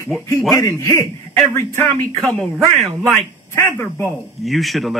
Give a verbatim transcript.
What? He what? Getting hit every time he come around like tetherball. You should have let